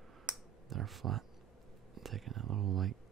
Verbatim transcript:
that are flat. I'm taking a little light